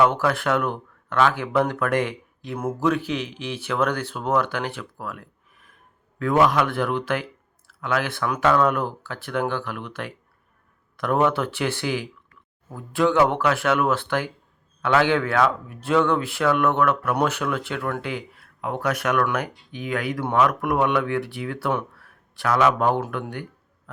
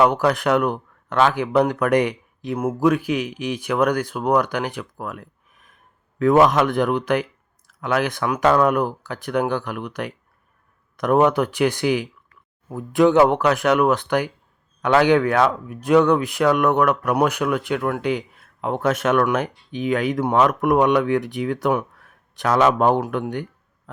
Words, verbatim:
అవకాశాలు రాక ఇబ్బంది పడే ఈ ముగ్గురికి ఈ చివరిది శుభవార్త అని చెప్పుకోవాలి. వివాహాలు జరుగుతాయి, అలాగే సంతానాలు ఖచ్చితంగా కలుగుతాయి. తరువాత వచ్చేసి ఉద్యోగ అవకాశాలు వస్తాయి. అలాగే వ్యా ఉద్యోగ విషయాల్లో కూడా ప్రమోషన్లు వచ్చేటువంటి అవకాశాలు ఉన్నాయి. ఈ ఐదు మార్పుల వల్ల వీరి జీవితం చాలా బాగుంటుంది.